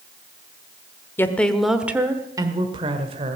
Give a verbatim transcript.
Yet they loved her and were proud of her.